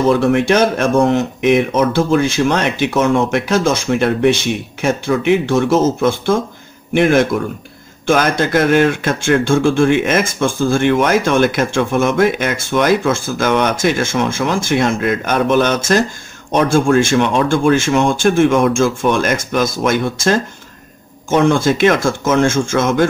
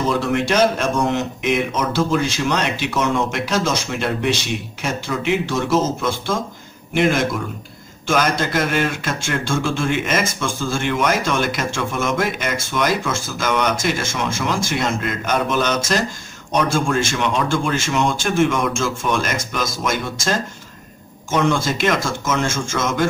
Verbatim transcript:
বর্গমিটার এবং এর অর্ধ পরিসীমা একটি কর্ণ অপেক্ষা দশ মিটার বেশি। ক্ষেত্রটির দৈর্ঘ্য ও প্রস্থ নির্ণয় করুন। তো আয়তাকারের ক্ষেত্রের দৈর্ঘ্য ধরি এক্স, প্রস্থ ধরি ওয়াই, তাহলে ক্ষেত্রফল হবে এক্স ওয়াই, প্রস্থ দেওয়া আছে এটা সমান সমান থ্রি হান্ড্রেড। আর বলা আছে অর্ধ পরিসীমা, অর্ধ পরিসীমা হচ্ছে দুই বাহুর যোগফল, এক্স প্লাস ওয়াই হচ্ছে কর্ণ থেকে, অর্থাৎ কর্ণের সূত্র হবে